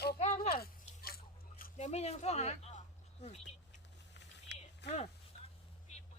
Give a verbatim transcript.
โอเคค่ะเดี๋ยวไม่ยังโทรหาอืมอ่า